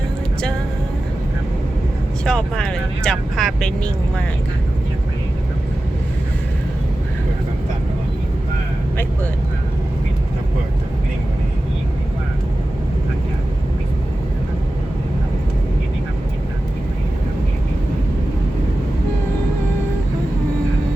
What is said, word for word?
จ้าชอบมากเลยจับภาพได้นิ่งมากไม่เปิดถ้าเปิดจะนิ่งกว่านี้